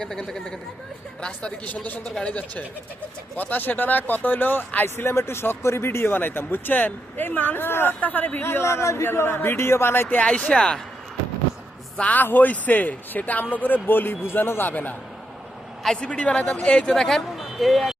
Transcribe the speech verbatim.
রাস্তাতে কি সুন্দর সুন্দর গাড়ি যাচ্ছে, কথা সেটা না, কত হইলো আইছিলাম একটু শখ করে ভিডিও বানাইতাম, বুঝছেন? এই মানুষের অত্যাচারে ভিডিও ভিডিও বানাইতে আইসা যা হইছে সেটা আমরা করে বলি বুঝানো যাবে না। আইসি ভিডিও বানাইতাম, এই যে দেখেন এই